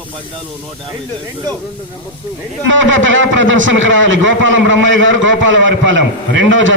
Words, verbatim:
ప్రదర్శనకు రావాలి గోపాలం బ్రహ్మయ్య గారు, గోపాల వారిపాలెం రెండో